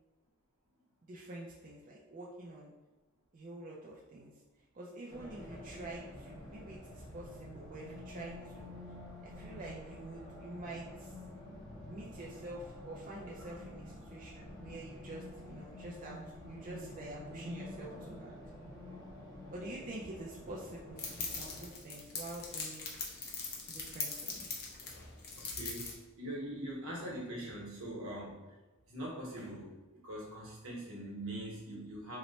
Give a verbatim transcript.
different things, like working on a whole lot of things. Because even if you try to, maybe it is possible, but if you try to, I feel like you would, you might meet yourself or find yourself in a situation where you just, you know, just have, you just like are pushing yourself too hard. But do you think it is possible to be consistent while doing different things? Okay, you, you you've answered the question. So um, it's not possible because consistency means you, you have